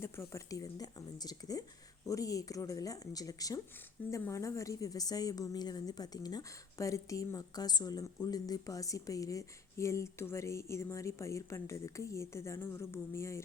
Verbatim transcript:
இந்த ப்ராப்பர்ட்டி வந்து அமைஞ்சிருக்குது. ஒரு ஏக்கரோட விலை அஞ்சு லட்சம். இந்த மணவரி விவசாய பூமியில் வந்து பார்த்திங்கன்னா பருத்தி, மக்காசோளம், உளுந்து, பாசிப்பயிறு, எள், துவரை இது மாதிரி பயிர் பண்ணுறதுக்கு ஏற்றதான ஒரு பூமியாக இருக்குது.